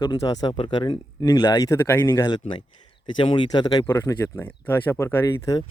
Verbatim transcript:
तरुणचा असा प्रकारे निघाला, इथं तर काही निघालत नाही, त्याच्यामुळे इथला तर काही प्रश्नच येत नाही. तर अशा प्रकारे इथं